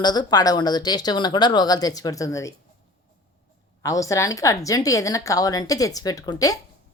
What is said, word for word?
ఉండదు, పాడ ఉండదు, టేస్ట్గా ఉన్నా కూడా రోగాలు తెచ్చిపెడుతుంది. అది అవసరానికి అర్జెంటు ఏదైనా కావాలంటే తెచ్చిపెట్టుకుంటే